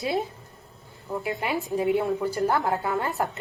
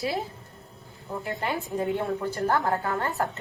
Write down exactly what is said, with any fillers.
okay friends, இந்த video உங்களுக்கு பிடிச்சிருந்தா மறக்காமல் சப்ஸ்கிரைப்